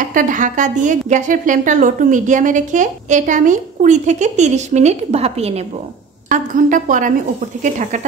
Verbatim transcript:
একটা ঢাকা দিয়ে গ্যাসের ফ্লেমটা লো টু মিডিয়ামে রেখে এটা আমি কুড়ি থেকে তিরিশ মিনিট ভাপিয়ে নেব। আধ ঘন্টা পর আমি উপর থেকে ঢাকাটা